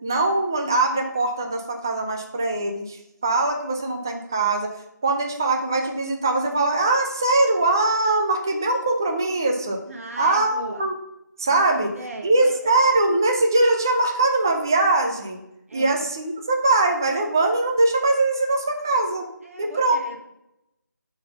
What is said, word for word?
Não abre a porta da sua casa mais para eles. Fala que você não está em casa. Quando eles falar que vai te visitar, você fala, ah, sério? Ah, marquei bem um compromisso. Ah, ah sabe? É, e sério, nesse dia eu já tinha marcado uma viagem. É. E assim você vai, vai levando e não deixa mais eles ir na sua casa. É, e pronto. É.